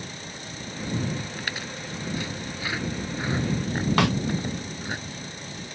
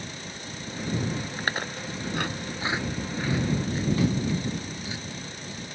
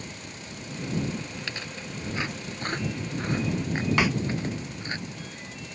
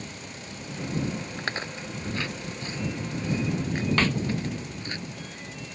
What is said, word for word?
(no speech)